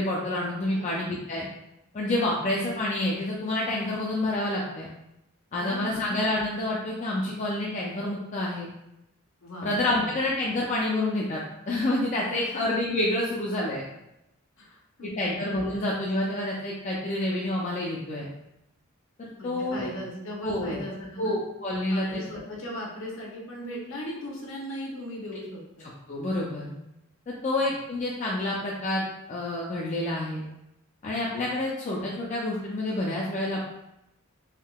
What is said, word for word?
Bottle आणून तुम्ही पाणी पिताय. पण जे वापरायचं पाणी आहे ते तर तुम्हाला टँकरमधून भरावं लागतंय. आज आम्हाला सांगायला आनंद वाटतो की आमची कॉलनी टँकर मुक्त आहे. वाह! रादर आमच्याकडे टँकर पाणी भरून नेतात. म्हणजे त्याचं एक अर्निंग वेगळं सुरू झालंय. की टँकर भरून जातो जेव्हा तेव्हा त्याचा एक काहीतरी रेव्हेन्यू आम्हाला येतोय. तर तो म्हणजे फायदाच, डबल हो, फायदा झाला ना. हो. कॉलनीला आपल्या त्याचा स्वतःच्या वापरासाठी पण भेटला आणि दुसऱ्यांनाही तुम्ही देऊ देऊ शकता. शकतो. बरोबर. तर तो एक म्हणजे चांगला प्रकार अ, घडलेला आहे. आणि आपल्याकडे छोट्या-छोट्या गोष्टींमध्ये बऱ्याच वेळेला